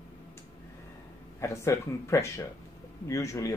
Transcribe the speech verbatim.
at a certain pressure, usually